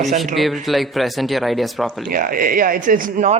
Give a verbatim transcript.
you should be able to like present your ideas properly. Yeah, yeah, it's it's not